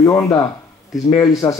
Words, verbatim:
προϊόντα της μέλισσας